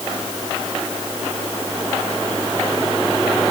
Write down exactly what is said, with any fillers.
(no speech)